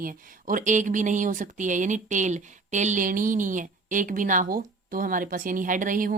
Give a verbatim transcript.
है और एक भी नहीं हो सकती है, यानी टेल टेल लेनी ही नहीं है, एक भी ना हो तो हमारे पास यानी हेड रही हो